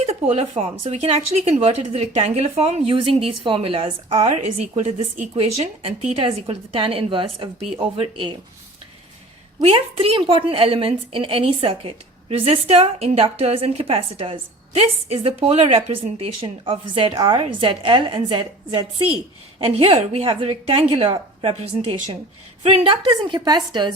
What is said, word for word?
the polar form. So we can actually convert it to the rectangular form using these formulas. R is equal to this equation and theta is equal to the tan inverse of B over A. We have three important elements in any circuit: resistor, inductors, and capacitors. This is the polar representation of Z R, Z L, and Z Z C. And here we have the rectangular representation. For inductors and capacitors,